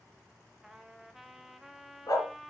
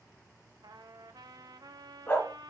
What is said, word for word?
(no speech)